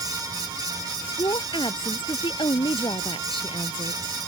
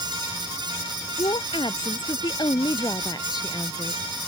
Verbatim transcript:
Your absence was the only drawback, she answered.